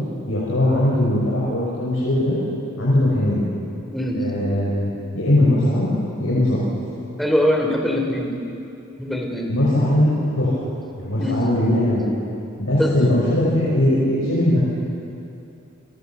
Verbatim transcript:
يعتبر عنده تبع الورك فلو شير ده، عنده مكانين، مم. آه يا اما مرسى علم يا اما شرم. حلو قوي، انا بحب الاثنين، بحب الاثنين. مرسى علم تحفه، يعني مرسى علم جميله قوي، بس الانشطه فيها ايه شبه